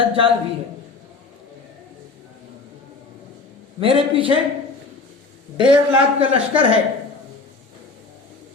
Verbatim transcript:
दज्जाल भी है। मेरे पीछे डेढ़ लाख का लश्कर है,